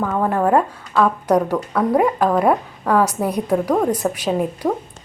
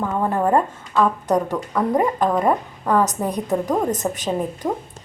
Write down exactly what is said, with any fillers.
ಮಾವನವರ ಆಪ್ತರದು ಅಂದರೆ ಅವರ ಸ್ನೇಹಿತರದು ರಿಸೆಪ್ಷನ್ ಇತ್ತು.